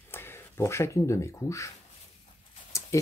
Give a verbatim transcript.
pour chacune de mes couches.